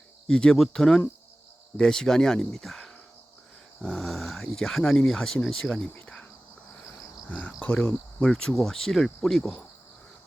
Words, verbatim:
이제부터는 내 시간이 아닙니다. 아, 이제 하나님이 하시는 시간입니다. 아, 걸음을 주고 씨를 뿌리고